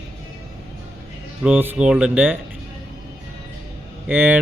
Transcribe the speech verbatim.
rose ഗോൾഡിൻ്റെ ഏഴ്